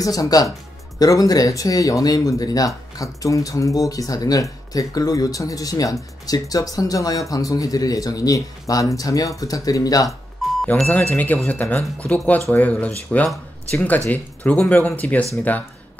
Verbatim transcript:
그래서 잠깐 여러분들의 최애 연예인분들이나 각종 정보 기사 등을 댓글로 요청해주시면 직접 선정하여 방송해드릴 예정이니 많은 참여 부탁드립니다. 영상을 재밌게 보셨다면 구독과 좋아요 눌러주시고요. 지금까지 돌곰별곰티비였습니다.